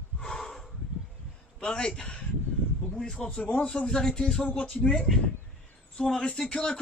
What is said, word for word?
Pareil, au bout des trente secondes, soit vous arrêtez, soit vous continuez, soit on va rester que d'un côté.